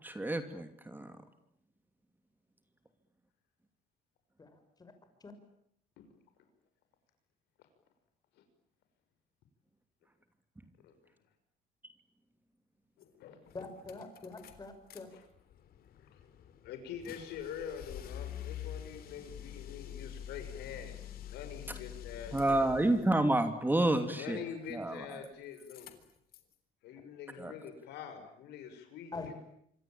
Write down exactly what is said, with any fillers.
Tripping, come. I keep that shit real though, man. Which one of these niggas beat me? You straight hand. None of these bitch ass. Uh, you talking about bullshit. None of these bitch ass shit though. You niggas really power. You niggas sweet.